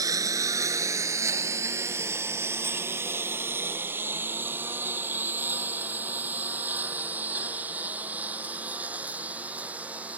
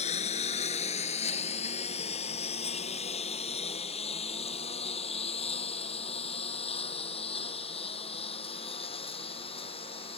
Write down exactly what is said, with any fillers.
(no speech)